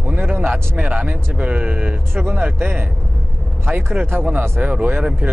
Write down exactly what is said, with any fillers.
오늘은 아침에 라멘집을 출근할 때 바이크를 타고 나왔어요. 로얄 엔필드